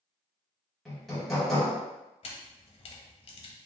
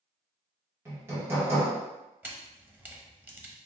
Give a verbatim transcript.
(no speech)